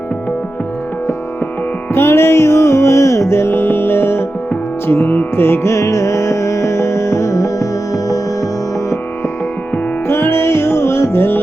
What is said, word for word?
ಕಳೆಯುವುದೆಲ್ಲ ಚಿಂತೆಗಳ ಕಳೆಯುವುದೆಲ್ಲ